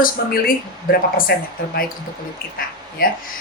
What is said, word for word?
harus memilih berapa persen yang terbaik untuk kulit kita ya.